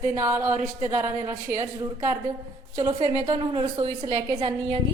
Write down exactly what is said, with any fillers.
ਦੇ ਨਾਲ ਔਰ ਰਿਸ਼ਤੇਦਾਰਾਂ ਦੇ ਨਾਲ ਸ਼ੇਅਰ ਜ਼ਰੂਰ ਕਰ ਦਿਓ। ਚਲੋ ਫਿਰ ਮੈਂ ਤੁਹਾਨੂੰ ਹੁਣ ਰਸੋਈ 'ਚ ਲੈ ਕੇ ਜਾਂਦੀ ਆਂਗੀ।